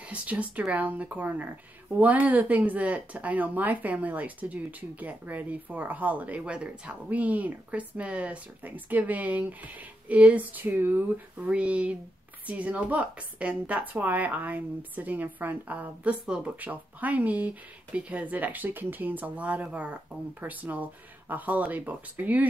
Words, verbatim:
is just around the corner. One of the things that I know my family likes to do to get ready for a holiday, whether it's Halloween or Christmas or Thanksgiving, is to read seasonal books. And that's why I'm sitting in front of this little bookshelf behind me, because it actually contains a lot of our own personal uh, holiday books. Usually